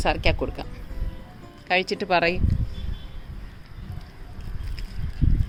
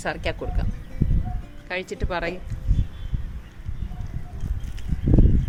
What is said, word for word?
ചർക്കാ കൊടുക്കാം. കഴിച്ചിട്ട് പറയും.